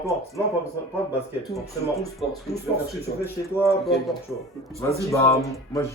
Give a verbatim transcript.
Porte, non pas, pas basket, tout, forcément. Tout, tout sport, tout sport, si tu fais chez toi, peu importe. Vas-y, bah, moi